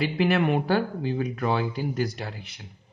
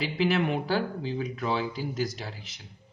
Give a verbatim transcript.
Type in a motor, we will draw it in this direction.